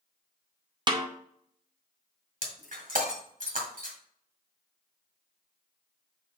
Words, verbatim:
(no speech)